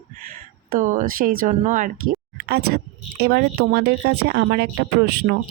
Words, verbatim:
তো সেই জন্য আর কি। আচ্ছা, এবারে তোমাদের কাছে আমার একটা প্রশ্ন,